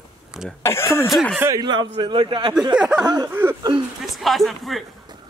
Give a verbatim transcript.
Yeah. Come and juice. He loves it. Look at him. This guy's a brick.